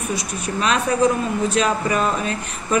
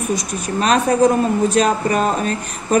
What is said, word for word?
સૃષ્ટિ છે. મહાસાગરોમાં મોજા, પ્ર અને